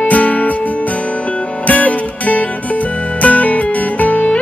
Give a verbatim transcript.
(no speech)